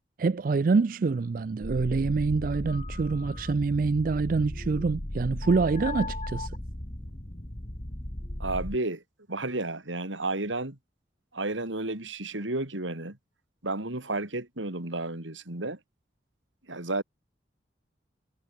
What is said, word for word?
Hep ayran içiyorum ben de. Öğle yemeğinde ayran içiyorum, akşam yemeğinde ayran içiyorum. Yani full ayran açıkçası. Abi var ya yani ayran ayran öyle bir şişiriyor ki beni. Ben bunu fark etmiyordum daha öncesinde. Ya zaten